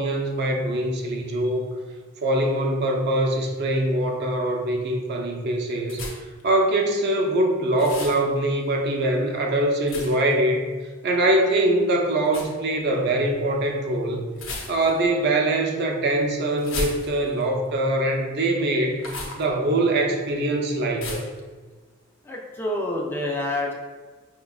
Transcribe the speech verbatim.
by doing silly joke, falling on purpose, spraying water, or making funny faces. Our kids uh, would laugh loudly, but even adults enjoyed it. And I think the clowns played a very important role. Uh, they balanced the tension with the laughter, and they made the whole experience lighter. Uh, True, they had